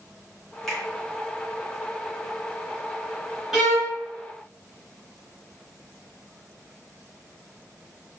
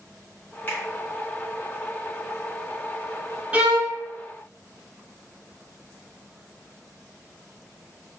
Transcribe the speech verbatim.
(no speech)